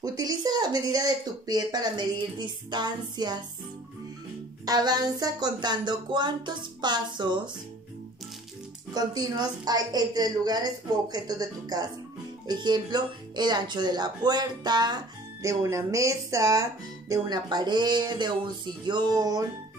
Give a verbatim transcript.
Utiliza la medida de tu pie para medir distancias. Avanza contando cuántos pasos continuos hay entre lugares u objetos de tu casa. Ejemplo, el ancho de la puerta, de una mesa, de una pared, de un sillón.